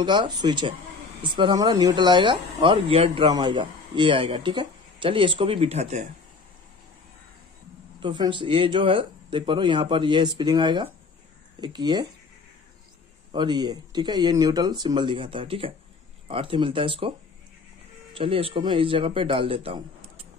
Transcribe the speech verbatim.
का स्विच है, इस पर हमारा न्यूट्रल आएगा और गियर ड्रम आएगा, ये आएगा। ठीक है, चलिए इसको भी बिठाते हैं। तो फ्रेंड्स ये जो है देख पा रहे हो, यहाँ पर ये स्प्रिंग आएगा, एक ये और ये। ठीक है, ये न्यूट्रल सिंबल दिखाता है। ठीक है, अर्थ मिलता है इसको। चलिए इसको मैं इस जगह पे डाल देता हूँ।